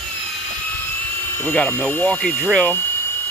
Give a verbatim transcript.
We got a Milwaukee drill.